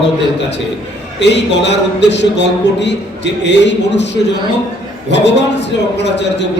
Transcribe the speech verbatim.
ভারতের কাছে। এই বলার উদ্দেশ্য গল্পটি যে এই মনুষ্য জন্ম ভগবান শ্রী শঙ্করাচার্য